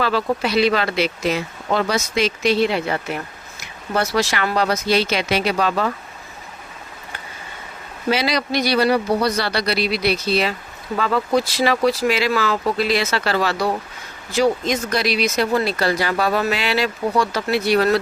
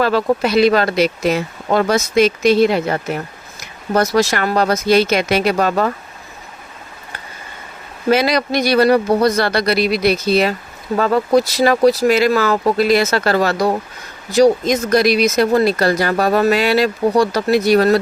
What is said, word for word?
बाबा को पहली बार देखते हैं और बस देखते ही रह जाते हैं। बस वो श्याम बाबा से यही कहते हैं कि बाबा मैंने अपने जीवन में बहुत ज़्यादा गरीबी देखी है, बाबा कुछ ना कुछ मेरे माँ बापों के लिए ऐसा करवा दो जो इस गरीबी से वो निकल जाएं। बाबा मैंने बहुत अपने जीवन में